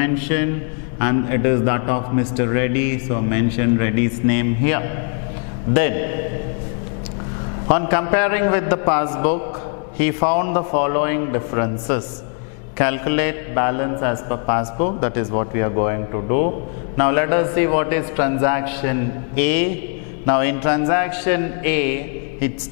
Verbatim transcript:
mention, and it is that of Mister Reddy, so mention Reddy's name here. Then, on comparing with the passbook, he found the following differences. Calculate balance as per passbook, that is what we are going to do. Now let us see what is transaction A. Now in transaction A, it's